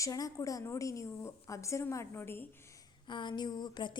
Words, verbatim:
ಕ್ಷಣ ಕೂಡ ನೋಡಿ ನೀವು ಅಬ್ಸರ್ವ್ ಮಾಡಿ ನೋಡಿ. ನೀವು ಪ್ರತಿ